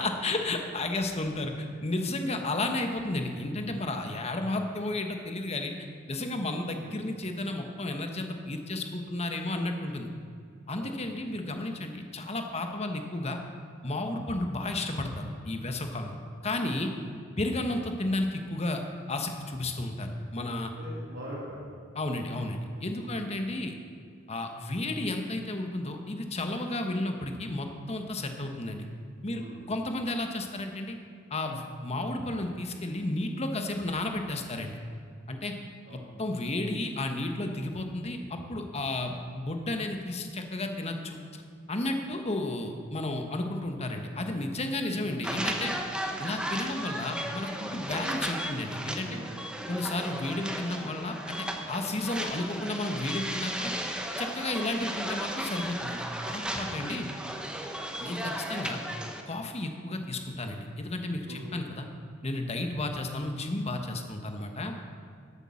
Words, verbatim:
ఆగేస్తూ ఉంటారు. నిజంగా అలానే అయిపోతుందండి. ఏంటంటే మరి ఆ యాడ మహత్యమో ఏంటో తెలీదు గానీ, నిజంగా మన దగ్గర నుంచి ఏదైనా మొత్తం ఎనర్జీ అంతా పీల్చేసుకుంటున్నారేమో అన్నట్టుంటుంది. అందుకే అండి మీరు గమనించండి చాలా పాత వాళ్ళు ఎక్కువగా మామిడి పండు బా ఇష్టపడతారు ఈ వేసవికాలంలో. కానీ పెరుగన్నంతో తినడానికి ఎక్కువగా ఆసక్తి చూపిస్తూ ఉంటారు. మన హ్మ్. మామిడి పండు. అవునండి. అవునండి. ఎందుకు అంటే అండి ఆహ్, వేడి ఎంతైతే ఉంటుందో ఇది చల్లవగా వెళ్ళినప్పటికి మొత్తం అంతా సెట్ అవుతుందండి. మీరు హ్మ్. కొంతమంది ఎలా చేస్తారంటే అండి, ఆ మామిడి పళ్ళను తీసుకెళ్ళి నీటిలో కాసేపు నానబెట్టేస్తారండి. అంటే మొత్తం వేడి ఆ నీటిలో దిగిపోతుంది. అప్పుడు ఆ బొడ్డనేది తీసి చక్కగా తినొచ్చు అన్నట్టు మనం అనుకుంటూ ఉంటారండి. అది నిజంగా నిజమండి. ఏంటంటే ఇలా తినడం వల్ల మనకు ఫుడ్ బ్యాలెన్స్ అవుతుందండి. ఏంటంటే కొన్నిసార్లు వేడివి తినడం వల్ల అంటే ఆ సీజన్‌లో అనుకోకుండా మనం వేడివి తిన్నప్పుడు చక్కగా ఇలాంటివి తింటే మాత్రం సరిపోతుంది. దాంతో పాటండి నేను ఖచ్చితంగా కాఫీ ఎక్కువగా తీసుకుంటానండి. ఎందుకంటే మీకు చెప్పాను కదా! నేను డైట్ బా చేస్తాను. జిమ్ బా చేస్తూ ఉంటానన్నమాట.